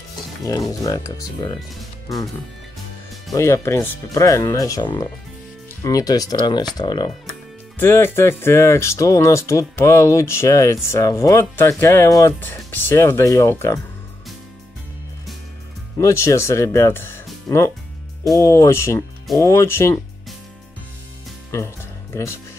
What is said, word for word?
Я не знаю, как собирать. Угу. Ну, я, в принципе, правильно начал, но не той стороной вставлял. Так, так, так, что у нас тут получается? Вот такая вот псевдо-елка. Ну, честно, ребят, ну, очень, очень... Грязь.